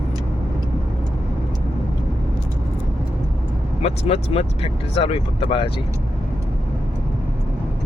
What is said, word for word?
Much much much factory चालू आहे फक्त बाळाची.